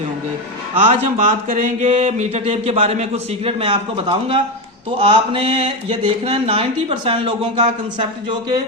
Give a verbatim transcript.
होंगे। आज हम बात करेंगे मीटर टेप के बारे में, कुछ सीक्रेट मैं आपको बताऊंगा। तो आपने ये देखना है नाइन्टी परसेंट लोगों का कंसेप्ट जो कि